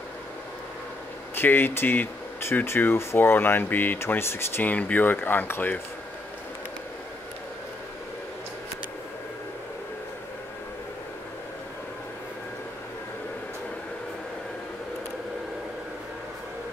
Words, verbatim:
K T two two four oh nine B twenty sixteen Buick Enclave.